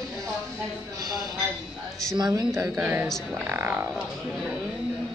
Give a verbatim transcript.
See my window, guys. Wow.